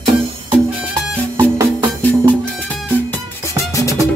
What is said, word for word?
(no speech)